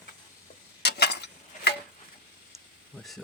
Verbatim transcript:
Ось